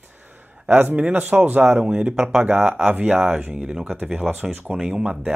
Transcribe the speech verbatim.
As meninas só usaram ele para pagar a viagem, ele nunca teve relações com nenhuma delas.